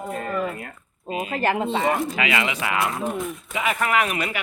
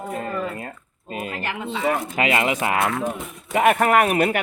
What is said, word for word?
อย่างเงี้ยโอ้ขยางละสามขยางละสามก็ไอ้ข้างล่างเหมือนกัน